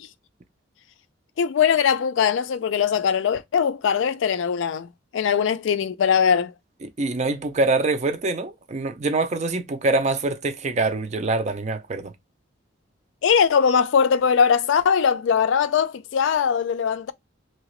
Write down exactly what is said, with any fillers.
Qué bueno que era Puka, no sé por qué lo sacaron. Lo voy a buscar, debe estar en alguna, en algún streaming para ver. Y, y no, y Puka era re fuerte, ¿no? No, yo no me acuerdo si Puka era más fuerte que Garú, yo la verdad ni me acuerdo. Era como más fuerte porque lo abrazaba y lo, lo agarraba todo asfixiado, lo levantaba.